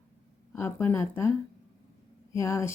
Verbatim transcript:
आपण आता ह्या